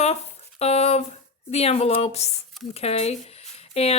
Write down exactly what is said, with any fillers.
off of the envelopes, okay? And